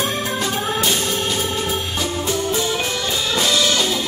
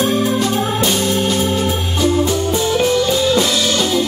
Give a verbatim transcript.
(no speech)